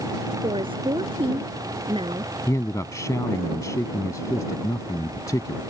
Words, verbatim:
Doors fourteen, north. He ended up shouting and shaking his fist at nothing in particular.